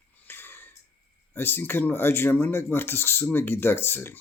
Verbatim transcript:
այսինքն այդ ժամանակ մարդը սկսում է գիտակցել